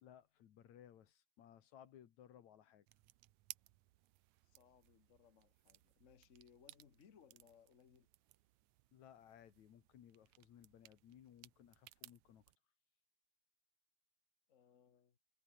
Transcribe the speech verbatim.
لا في البرية بس، ما صعب يتدرب على حاجة. صعب يتدرب على حاجة. ماشي، وزنه كبير ولا قليل؟ لا عادي، ممكن يبقى في وزن البني آدمين وممكن أخف وممكن أكتر. آه